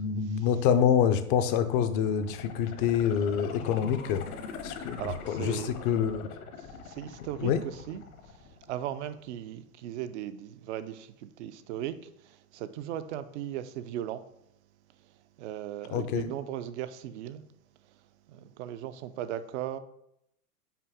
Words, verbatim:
Notamment, euh, je pense à cause de difficultés euh, économiques. Parce que Alors je sais c'est que... c'est Oui, historique aussi. Avant même qu'ils qu'ils aient des di- vraies difficultés historiques, ça a toujours été un pays assez violent, euh, avec ok. de nombreuses guerres civiles. Quand les gens ne sont pas d'accord,